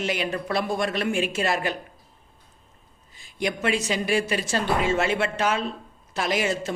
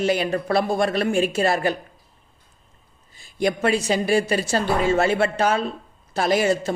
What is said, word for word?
இல்லை என்று புலம்புவர்களும் இருக்கிறார்கள். எப்படி சென்று திருச்செந்தூரில் வழிபட்டால் தலையெழுத்து